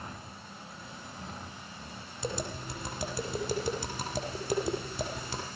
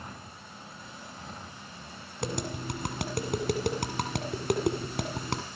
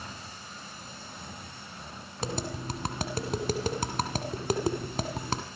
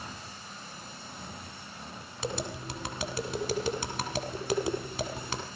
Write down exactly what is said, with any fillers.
(no speech)